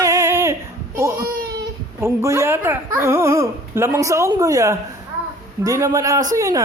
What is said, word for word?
Oh, unggoy yata. Lamang sa unggoy ah. Hindi naman aso yun ah.